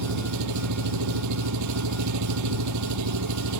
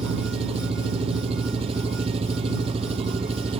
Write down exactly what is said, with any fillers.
(no speech)